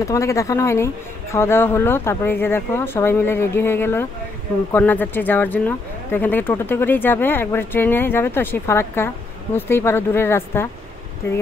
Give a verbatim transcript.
তোমাদেরকে দেখানো হয়নি, খাওয়া দাওয়া হলো, তারপরে এই যে দেখো সবাই মিলে রেডি হয়ে গেল কন্যাযাত্রী যাওয়ার জন্য। তো এখান থেকে টোটোতে করেই যাবে, একবারে ট্রেনে যাবে, তো সেই ফারাক্কা বুঝতেই পারো দূরের রাস্তা।